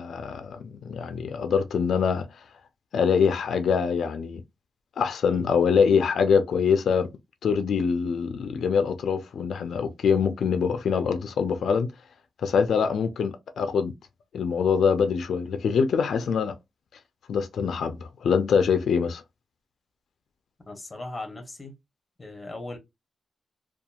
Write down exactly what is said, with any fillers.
يعني قدرت إن أنا ألاقي حاجة يعني أحسن أو ألاقي حاجة كويسة ترضي ال جميع الأطراف، وإن إحنا أوكي ممكن نبقى واقفين على الأرض صلبة فعلًا، فساعتها لأ ممكن آخُد الموضوع ده بدري شوية، لكن غير كده حاسس إن أنا لأ، المفروض أستنى حبة، والّا أنت شايف إيه مثلًا؟ انا الصراحة عن نفسي آه، اول